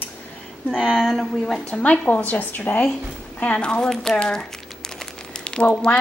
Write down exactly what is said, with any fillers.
And then we went to Michael's yesterday, and all of their, well, one